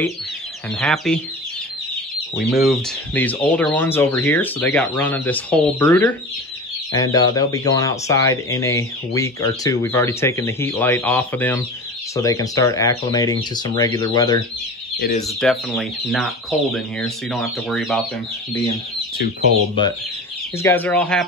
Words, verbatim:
and happy. We moved these older ones over here, so they got run of this whole brooder, and uh, they'll be going outside in a week or two. We've already taken the heat light off of them so they can start acclimating to some regular weather. It is definitely not cold in here, so you don't have to worry about them being too cold, but these guys are all happy.